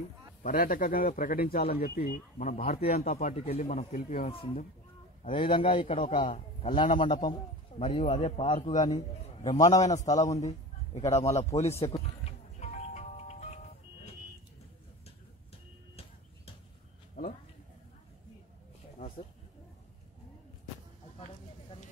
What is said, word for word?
పర్యాటకంగా ప్రకటించాలని చెప్పి మన భారతీయ జనతా పార్టీకి వెళ్ళి మనం పిలిపిస్తుంది. అదేవిధంగా ఇక్కడ ఒక కళ్యాణ మండపం మరియు అదే పార్కు కానీ బ్రహ్మాండమైన స్థలం ఉంది. ఇక్కడ మళ్ళీ పోలీస్ సెక్యూరిటీ హలో సార్